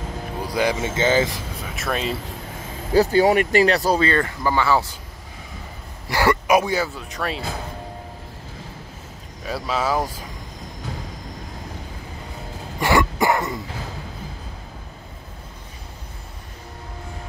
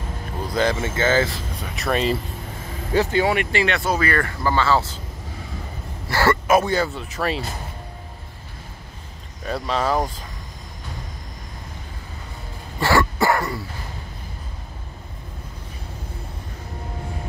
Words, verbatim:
What's happening, guys? It's a train. It's the only thing that's over here by my house. All we have is a train. That's my house.